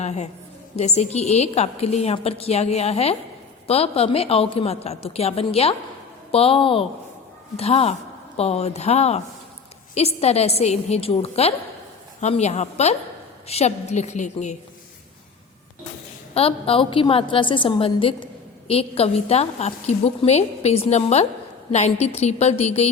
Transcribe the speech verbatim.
है। जैसे कि एक आपके लिए यहाँ पर किया गया है प प में औ की मात्रा, तो क्या बन गया पौधा, पौधा। इस तरह से इन्हें जोड़कर हम यहाँ पर शब्द लिख लेंगे। अब औ की मात्रा से संबंधित एक कविता आपकी बुक में पेज नंबर तिरानवे पर दी गई